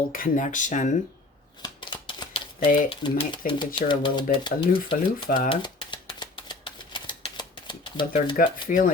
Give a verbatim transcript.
connection. They might think that you're a little bit aloof aloofa, but their gut feeling